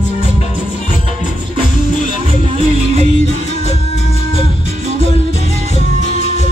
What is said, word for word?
(no speech)